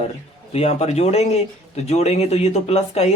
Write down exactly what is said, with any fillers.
तो यहाँ पर जोड़ेंगे तो जोड़ेंगे तो ये तो प्लस का ही